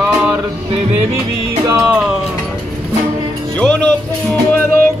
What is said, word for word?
de mi vida, yo no puedo